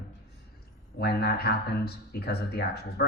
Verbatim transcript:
when that happened because of the actual birth.